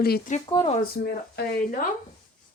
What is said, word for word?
Літріко, розмір Еля.